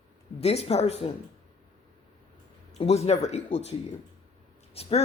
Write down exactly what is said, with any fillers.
this person was never equal to you. Spirit